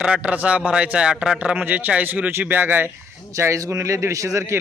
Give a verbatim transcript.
अठरा अठराचा भरायचा आहे. अठरा अठरा म्हणजे चाळीस किलोची बॅग आहे. चाळीस गुणिले दीडशे जर केलं